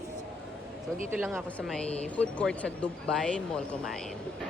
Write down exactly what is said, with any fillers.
So, dito lang ako sa may food court sa Dubai Mall kumain.